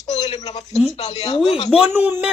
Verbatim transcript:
Oui, bon nous-mêmes